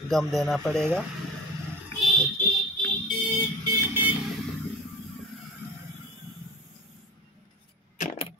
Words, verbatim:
गम देना पड़ेगा। देखिए